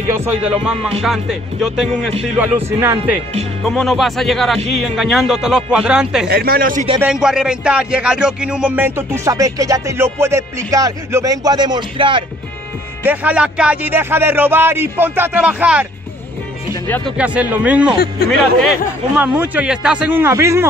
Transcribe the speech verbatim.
Yo soy de los más mangantes, yo tengo un estilo alucinante. ¿Cómo no vas a llegar aquí engañándote los cuadrantes? Hermano, si te vengo a reventar, llega el Rocky en un momento, tú sabes que ya te lo puedo explicar, lo vengo a demostrar. Deja la calle y deja de robar y ponte a trabajar. Si tendrías tú que hacer lo mismo. Mírate, fumas mucho y estás en un abismo.